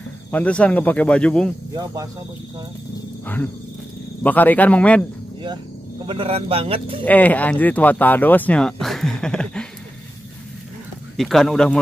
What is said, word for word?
Pantesan nggak pakai baju, Bung. Ya, basah baju saya. Bakar ikan, Mang Med. Iya, kebeneran banget. Eh, anjir tua tadosnya. Ikan udah mulai